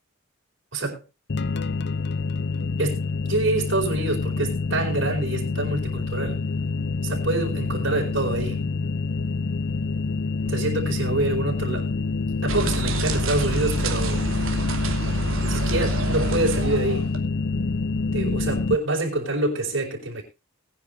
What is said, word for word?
O sea, es- yo diría Estados Unidos porque es tan grande y es tan multicultural. O sea, puede encontrar de todo ahí. O sea, siento que si me voy a algún otro lado, tampoco es que me encanta Estados Unidos, pero ni siquiera no puedes salir de ahí. Te- o sea, pu- vas a encontrar lo que sea que te, ima-